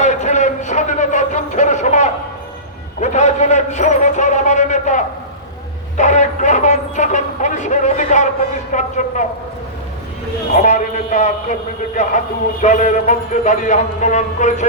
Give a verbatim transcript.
ছিলেন স্বাধীনতা যুদ্ধের সময়, কোথায় ছিলেন ষোলো বছর আমার নেতা তারেক রহমান যখন মানুষের অধিকার প্রতিষ্ঠার জন্য আমার নেতা কর্মীদেরকে হাঁটু জলের মধ্যে দাঁড়িয়ে আন্দোলন করেছে।